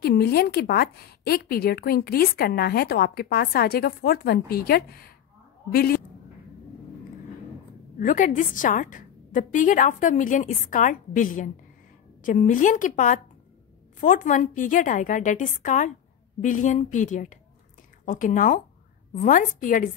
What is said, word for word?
कि मिलियन के बाद एक पीरियड को इंक्रीज करना है तो आपके पास आ जाएगा fourth one period billion. Look at this chart, the period after million is called billion. जब मिलियन के बाद फोर्थ वन पीरियड आएगा, date is called billion period. Okay, now ones period is